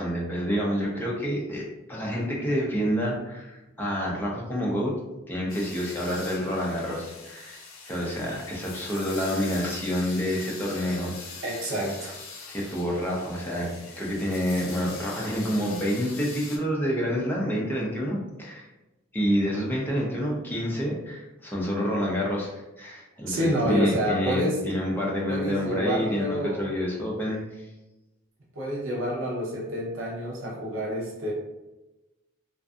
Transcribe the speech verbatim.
Pues digamos, yo creo que eh, para la gente que defienda a Rafa como GOAT, tienen que sí o sí hablar del Roland Garros. Que, o sea, es absurdo la dominación de ese torneo Exacto. que tuvo Rafa. O sea, creo que tiene, bueno, Rafa tiene como veinte títulos de Grand Slam, veinte veintiuno. Y de esos veinte veintiuno quince son solo Roland Garros. Sí, Entonces no, y o tiene, sea, tiene, puedes, tiene un par de Wimbledon puedes por ahí, tiene uno que otro llevarlo, U S Open. puedes llevarlo a los setenta años a jugar este